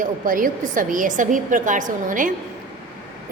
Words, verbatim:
उपर्युक्त सभी है, सभी प्रकार से उन्होंने